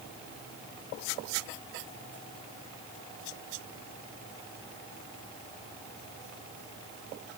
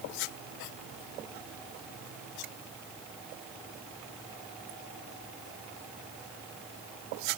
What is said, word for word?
(no speech)